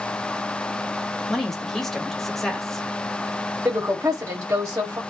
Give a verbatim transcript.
Money is the keystone to success. Biblical precedent goes so far.